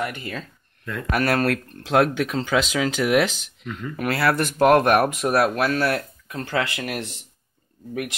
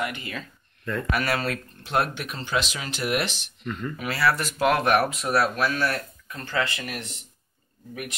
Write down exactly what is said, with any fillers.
side here. Okay. And then we plug the compressor into this, mm-hmm. and we have this ball valve so that when the compression is reached